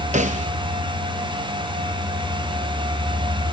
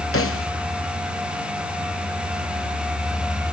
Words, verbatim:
(no speech)